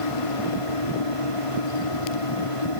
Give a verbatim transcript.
(no speech)